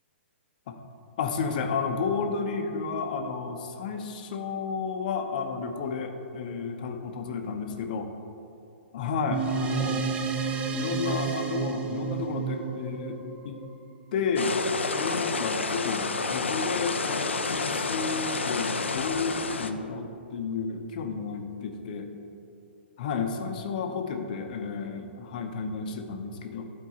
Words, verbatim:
あ、あ、すいません。あの、ゴールドリーフは、あの、最初は、あの、旅行で、えーた、訪れたんですけど、はい、あの、もう、いろんなところ、いろんなところで、えー行って、それでなんか、ちょっと、途中で、あの、フランスでゴールドリーフホテルに泊まろうっていう興味が湧いてきて、はい、最初はホテルで、えーはい、滞在してたんですけど、